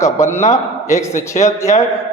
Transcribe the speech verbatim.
का बनना एक से छः अध्याय